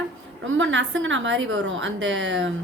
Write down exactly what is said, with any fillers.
ரொம்ப நசுங்கின மாதிரி வரும் அந்த